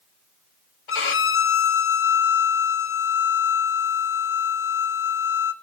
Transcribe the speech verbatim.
(no speech)